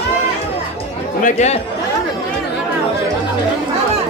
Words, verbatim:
Como é que é?